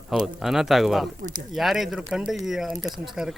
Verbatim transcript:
ಹೌದು ಅನಾಥ ಆಗಬಾರ್ದು. ಯಾರೇ ಇದ್ರು ಕಂಡು ಈ ಅಂತ್ಯ ಸಂಸ್ಕಾರಕ್ಕೆ